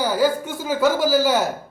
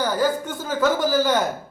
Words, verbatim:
S கிறிஸ்துவின் கருவறையில்